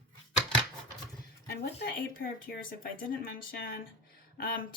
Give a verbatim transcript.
And with the Eight Pair of Tears, if I didn't mention, um,